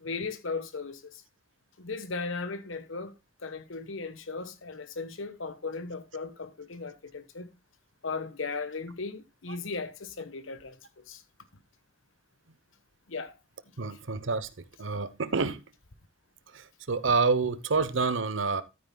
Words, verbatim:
various cloud services. This dynamic network connectivity ensures an essential component of cloud computing architecture or guaranteeing easy access and data transfers. Yeah. Well, fantastic. Uh, so I will touch down on uh,